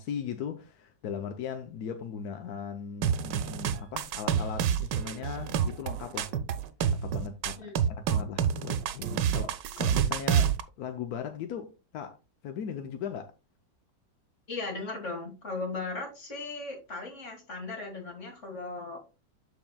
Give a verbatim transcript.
gitu, dalam artian dia penggunaan apa alat-alat instrumennya itu lengkap lah, lengkap banget, enak banget lah. Kalau kalau misalnya lagu barat gitu, Kak Febri dengerin juga nggak? Iya denger dong. Kalau barat sih paling ya standar ya dengarnya. Kalau